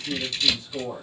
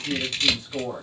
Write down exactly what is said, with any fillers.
Need a team score.